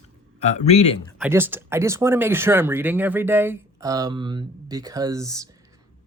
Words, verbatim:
Uh, reading. I just I just want to make sure I'm reading every day um, because